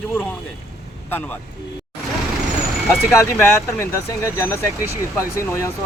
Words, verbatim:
ਜ਼ਰੂਰ ਹੋਣਗੇ। ਧੰਨਵਾਦ। ਸਤਿ ਸ਼੍ਰੀ ਅਕਾਲ ਜੀ, ਮੈਂ ਧਰਮਿੰਦਰ ਸਿੰਘ, ਜਨਰਲ ਸੈਕਟਰੀ ਸ਼ਹੀਦ ਭਗਤ ਸਿੰਘ ਨੌਜਵਾਨ